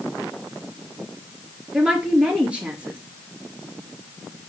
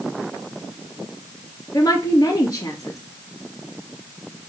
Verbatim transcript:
There might be many chances.